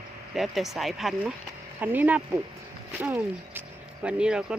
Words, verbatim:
แล้วแต่สายพันธุ์เนาะพันธุ์นี้น่าปลูกอืมวันนี้เราก็